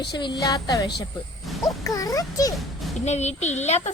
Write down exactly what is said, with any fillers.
ആവശ്യമില്ലാത്ത വിശപ്പ്. പിന്നെ വീട്ടിൽ ഇല്ലാത്ത